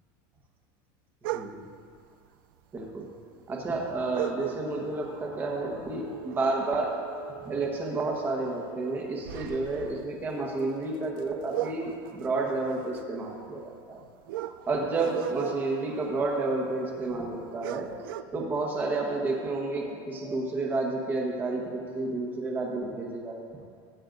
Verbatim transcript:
बिल्कुल। अच्छा, अ, जैसे मुझे लगता क्या है कि बार-बार इलेक्शन बहुत सारे होते हैं, इससे जो है इसमें क्या मशीनरी का जो है काफ़ी ब्रॉड लेवल पे इस्तेमाल किया जाता है। और जब मशीनरी का ब्रॉड लेवल पे इस्तेमाल होता है, तो बहुत सारे आपने देखे होंगे कि किसी दूसरे राज्य के अधिकारी को किसी दूसरे राज्य में भेजे जाते हैं।